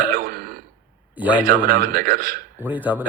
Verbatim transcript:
ያለውን ሁኔታ ምናምን ነገር ሁኔታ